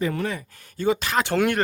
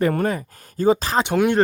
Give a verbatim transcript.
때문에 이거 다 정리를